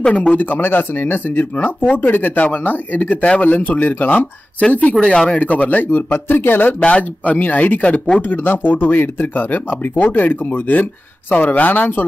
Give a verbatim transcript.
பண்ணும்போது கமலஹாசன் என்ன செஞ்சிருக்கணும்னா போட்டோ எடுக்க தேவைன்னா எடுக்க தேவையில்லைன்னு சொல்லியிருக்கலாம். செல்ஃபி கூட யாரும் எடுக்க வரல. இவர் பத்திரிகையாளர் பேட்ச் ஐ மீன் ஐடி கார்டு போட்டுக்கிட்டு தான் போட்டோவே எடுத்திருக்காரு. அப்படி போட்டோ எடுக்கும்போது ஸோ அவரை வேணான்னு சொல்ல